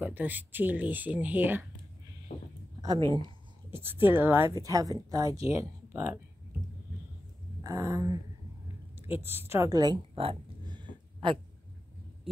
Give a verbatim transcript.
Got those chilies in here. I mean, it's still alive. It haven't died yet, but um, it's struggling. But I